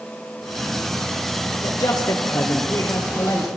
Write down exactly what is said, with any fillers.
Just at present, we have plenty.